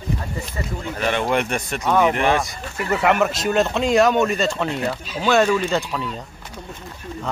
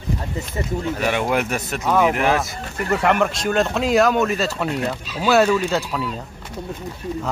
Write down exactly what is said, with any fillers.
الدسات الوليدات. هذا راه هو دسات الوليدات. كيقول لك عمرك شي ولاد قنيه، هما وليدات قنيه، هما هذو وليدات قنيه.